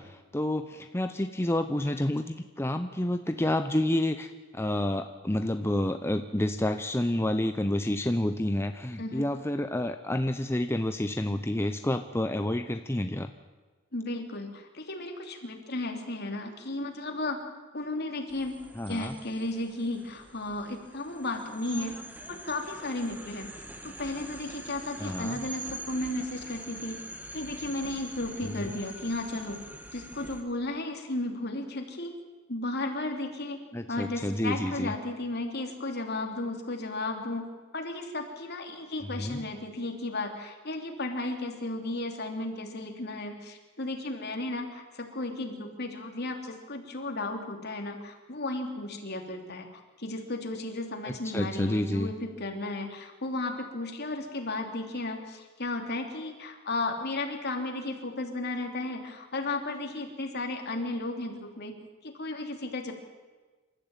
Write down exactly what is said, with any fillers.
तो मैं आपसे एक चीज़ और पूछना चाहूँगा कि कि काम के वक़्त क्या आप जो ये अ, मतलब अ, डिस्ट्रैक्शन वाली कन्वर्सेशन होती हैं हुँ। हुँ, हुँ। या फिर अ, अननेसेसरी कन्वर्सेशन होती है, इसको आप अवॉइड करती हैं क्या? बिल्कुल। देखिए मेरे कुछ मित्र ऐसे हैं ना कि मतलब उन्होंने देखिए हाँ, कह हाँ। कह लीजिए कि अ, इतना वो बातूनी है और काफ़ी सारे मित्र हैं। तो पहले तो देखिए क्या था हाँ, कि हाँ। अलग-अलग सबको मैं मैसेज करती थी। फिर देखिए मैंने एक ग्रुप ही कर हुँ। दिया कि हाँ, चलो जिसको जो बोलना है इसी में बोले क्योंकि बार-बार देखिए अ, अच्छा, अच्छा। जी, डिस्ट्रैक्ट जी, हो जी। जाती थी मैं कि इसको जवाब दूँ, उसको जवाब दूँ और देखिए सबकी ना एक ही हुँ। क्वेश्चन रहती थी, एक ही बात, यार ये पढ़ाई कैसे होगी? ये असाइनमेंट कैसे लिखना है? तो देखिए मैंने ना सबको एक-एक ग्रुप में जोड़ दिया, अब जिसको जो डाउट होता है ना, वो वहीं पूछ लिया करता है, कि जिसको जो चीज़ें समझ नहीं अच्छा, आ अच्छा। रही हैं, जी, जो जी। भी करना है, वो वहाँ पे पूछ लिया और उसके बाद देखिए ना, क्या होता है कि अ, मेरा भी काम में देखिए फ़ोकस बना रहता है और वहाँ पर देखिए इतने सारे अन्य लोग हैं ग्रुप में कि कोई भी किसी का जब